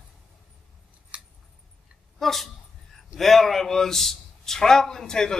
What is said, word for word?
Thus, there I was traveling to the